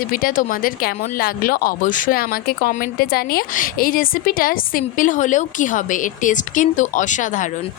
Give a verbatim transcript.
রেসিপিটা তোমাদের কেমন লাগলো অবশ্যই আমাকে কমেন্টে জানিয়ে। এই রেসিপিটা সিম্পল হলেও কি হবে, এর টেস্ট কিন্তু অসাধারণ।